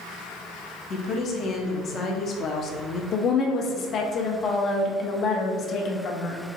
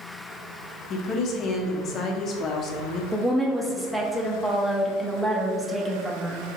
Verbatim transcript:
He put his hand inside his blouse and... The woman was suspected and followed, and the letter was taken from her.